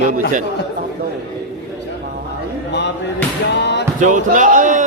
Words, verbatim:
Jothla